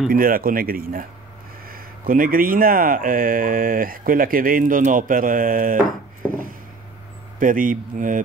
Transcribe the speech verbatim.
quindi la conegrina. Conegrina, eh, quella che vendono per, eh, per i... Eh,